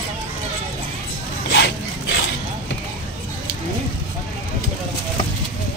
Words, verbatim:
(no speech)